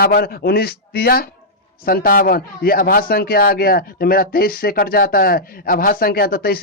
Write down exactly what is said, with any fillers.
उन्नीस तिया संतावन, ये अभाज्य संख्या आ गया तो मेरा तेईस से कट जाता है, अभाज्य संख्या तो तेईस